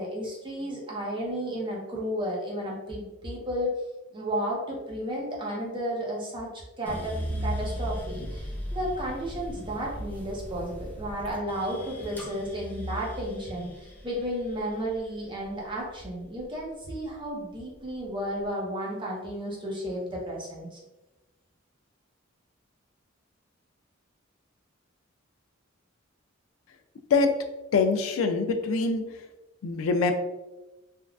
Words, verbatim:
The history's irony in a cruel, even a pe- people walk to prevent another uh, such cata- catastrophe. The conditions that made us possible were allowed to persist in that tension between memory and action. You can see how deeply World War One continues to shape the present. That tension between remem-